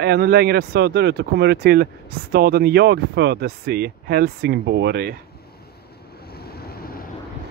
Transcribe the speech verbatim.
Ännu längre söderut och kommer du till staden jag föddes i, Helsingborg.